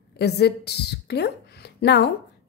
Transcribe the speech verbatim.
Is it clear? Now